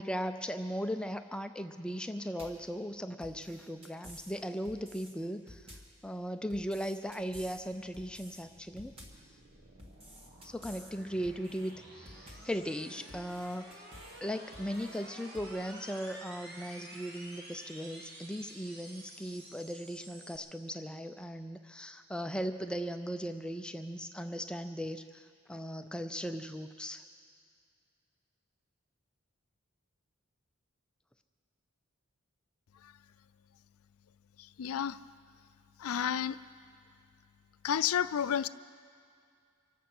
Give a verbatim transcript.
Crafts and modern a- art exhibitions are also some cultural programs. They allow the people uh, to visualize the ideas and traditions actually. So connecting creativity with heritage. Uh, like many cultural programs are organized during the festivals, these events keep uh, the traditional customs alive and uh, help the younger generations understand their uh, cultural roots. Yeah, and cultural programs